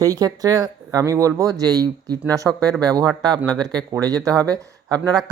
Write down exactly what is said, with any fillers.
সেই ক্ষেত্রে আমি বলবো যে এই কীটনাশকের ব্যবহারটা আপনাদেরকে করে যেতে হবে। আপনারা